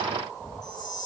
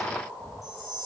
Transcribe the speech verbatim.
(no speech)